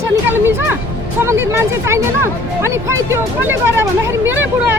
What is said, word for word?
निकाल्नु मिल्छ सम्बन्धित मान्छे चाहिँदैन अनि खै त्यो कसले गरे भन्दाखेरि मेरै बुढो